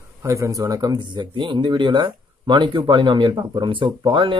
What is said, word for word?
Hi friends, welcome. This is Sakti. In this video, Monocular polynomial பார்க்க போறோம். So polynomial